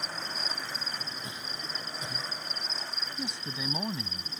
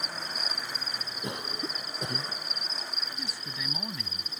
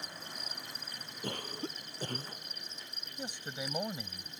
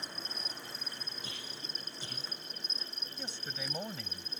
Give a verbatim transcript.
Yesterday morning.